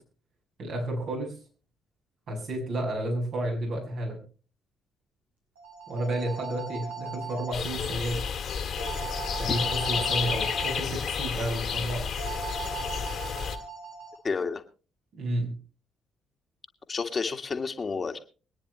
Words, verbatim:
في الاخر خالص حسيت لا انا لازم اتفرج عليه دلوقتي حالا، وانا بقالي لحد دلوقتي داخل في اربع سنين مستنياه. تقريبا خمس سنين مستني او ممكن ست سنين كمان مش اربعه. كتير أوي ده. امم شفت شفت فيلم اسمه